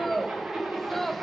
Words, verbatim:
(no speech)